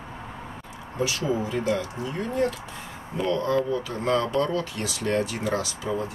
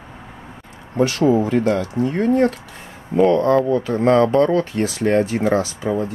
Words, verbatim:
Большого вреда от нее нет. Ну, а вот наоборот, если один раз проводить